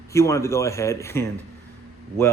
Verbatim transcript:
he wanted to go ahead and, well,